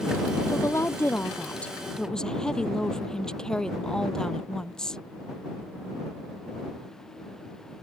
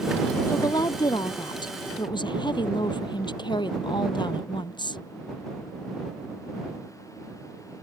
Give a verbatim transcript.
So the lad did all that, but it was a heavy load for him to carry them all down at once.